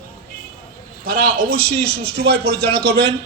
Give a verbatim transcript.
তারা অবশ্যই সুষ্ঠুভাবে পরিচালনা করবেন।